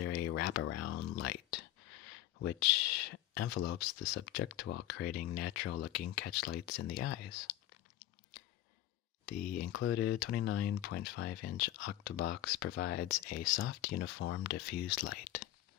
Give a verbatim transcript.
a wraparound light, which envelopes the subject while creating natural-looking catchlights in the eyes. The included twenty-nine point five inch Octobox provides a soft, uniform, diffused light.